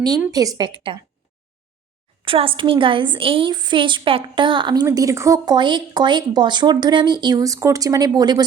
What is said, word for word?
নিম ফেস প্যাকটা। Trust me guys, এই ফেস প্যাকটা আমি দীর্ঘ কয়েক কয়েক বছর ধরে আমি ইউজ করছি, মানে বলে বোঝাতে